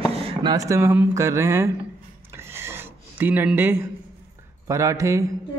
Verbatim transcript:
नाश्ते में हम कर रहे हैं तीन अंडे पराठे